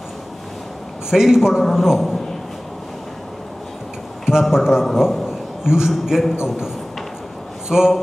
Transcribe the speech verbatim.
fail kodanu trap patraplo you should get out of it. So